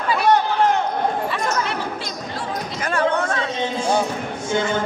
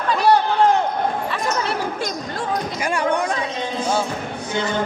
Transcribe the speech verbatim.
Asal pakai bukti belum? Kalau